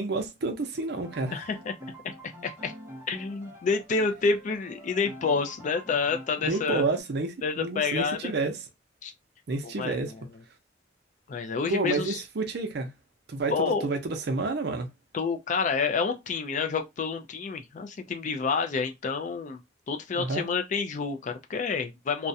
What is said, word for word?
não gosto tanto assim não, cara. Nem tenho tempo e nem posso, né? Tá, tá nessa, nem posso, nem, nessa nem, pegada. Nem se tivesse. Nem se tivesse, pô. Mas é hoje pô, mesmo. Mas esse fute aí, cara? Tu vai, toda, tu vai toda semana, mano? Tô, cara, é, é um time, né? Eu jogo todo um time. Assim, time de várzea, então todo final uhum. de semana tem jogo, cara. Porque vai montar.